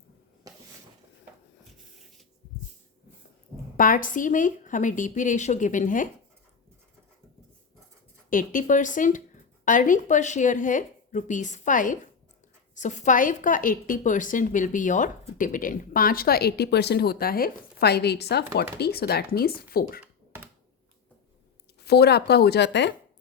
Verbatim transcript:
Part सी में हमें DP ratio given है अस्सी परसेंट, अर्निंग पर शेयर है रुपीज़ फाइव, सो फाइव का अस्सी percent will be your dividend. पाँच का अस्सी परसेंट होता है फाइव एट सा forty, so that means four. Four आपका हो जाता है